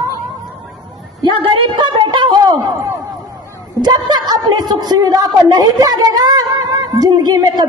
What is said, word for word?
या गरीब का बेटा हो, जब तक अपनी सुख सुविधा को नहीं त्यागेगा जिंदगी में कभी